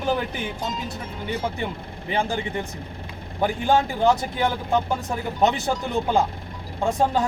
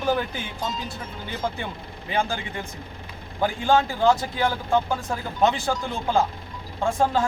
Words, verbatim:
పెట్టి పంపించినటువంటి నేపథ్యం మీ అందరికీ తెలిసింది. మరి ఇలాంటి రాజకీయాలకు తప్పనిసరిగా భవిష్యత్తు లోపల ప్రసన్న